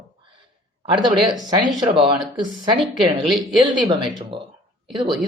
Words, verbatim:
அடுத்தபடியாக சனீஸ்வர பகவானுக்கு சனிக்கிழமைகளில் எல் தீபம் ஏற்றுங்கோ. இது